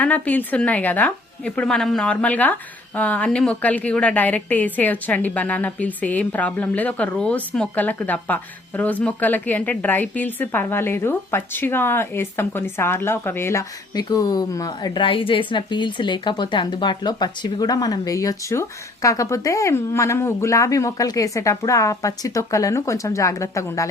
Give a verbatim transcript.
Banana peels ఉన్నాయి కదా, ఇప్పుడు మనం నార్మల్గా అన్ని మొక్కలకి కూడా డైరెక్ట్ వేసేయొచ్చండి బనానా పీల్స్, ఏం ప్రాబ్లం లేదు. ఒక రోజ్ మొక్కలకు తప్ప, రోజ్ మొక్కలకి అంటే డ్రై పీల్స్ పర్వాలేదు, పచ్చిగా వేస్తాం కొన్నిసార్లు. ఒకవేళ మీకు డ్రై చేసిన పీల్స్ లేకపోతే అందుబాటులో పచ్చివి కూడా మనం వేయొచ్చు. కాకపోతే మనము గులాబీ మొక్కలకి వేసేటప్పుడు ఆ పచ్చి తొక్కలను కొంచెం జాగ్రత్తగా ఉండాలి.